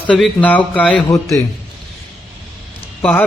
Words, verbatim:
वास्तविक नाव काय होते? पहा